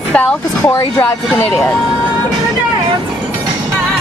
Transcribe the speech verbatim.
Fell because Corey drives like an idiot.